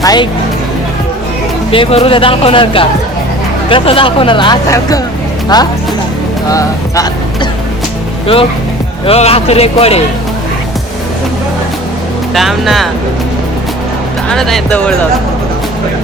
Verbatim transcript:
ऐक पेपर उद्या दाखवणार का? कसं दाखवणार? असं हा असं रेकॉर्ड आहे. थांब ना, चालत आहे जवळ जाऊ.